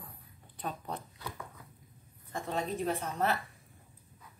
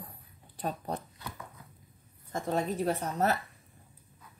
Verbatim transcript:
copot. Satu lagi juga sama,